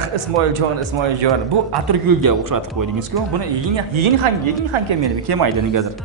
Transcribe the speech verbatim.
Ismoil jon, Ismoil jon. Bu atirgulga o'xshatib qo'ydingiz-ku. Buni yeging, yeging ham, yeging ham kelmaydi, kelmaydi negadir.